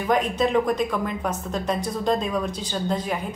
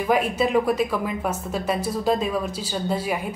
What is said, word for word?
जेव्हा इतर लोक ते कमेंट वाचतात तर त्यांच्यासुद्धा देवावरची श्रद्धा जी आहे